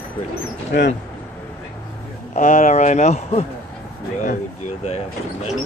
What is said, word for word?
Yeah. I don't really know. Well, do they have too many?